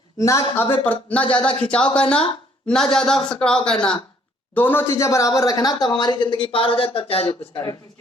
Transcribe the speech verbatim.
ना अब ना ज्यादा खिंचाव करना ना ज्यादा सकड़ाव करना, दोनों चीजें बराबर रखना, तब हमारी जिंदगी पार हो जाए, तब चाहे जो कुछ करें।